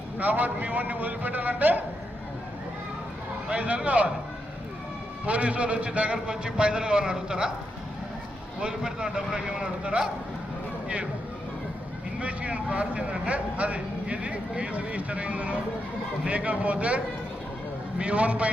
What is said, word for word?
కాబట్టి మీ వాడిని వదిలిపెట్టాలంటే పైసలు కావాలి. పోలీసు వాళ్ళు వచ్చి దగ్గరకు వచ్చి పైసలు కావాలని అడుగుతారా? వదిలిపెడతాం డబ్బులు ఏమని అడుగుతారా? ఏం ఇన్వెస్టిగేషన్ ప్రాసెస్ ఏంటంటే అది ఇది కేసు రిజిస్టర్ అయిందనో లేకపోతే మీ ఓన్ పై